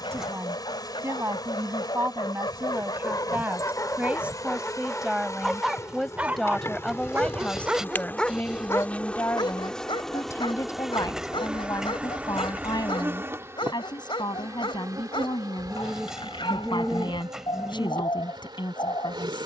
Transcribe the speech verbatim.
One. Zillah, whom her father Mazillah cast out. Grace Horsley Darling was the daughter of a lighthouse keeper named William Darling, who tended the lights on one of the Farne Islands, as his father had done before him, replied the man. She is old enough to answer for herself.